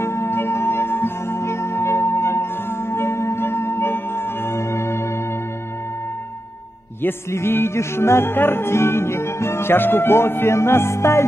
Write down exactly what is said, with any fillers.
Если видишь на картине чашку кофе на столе,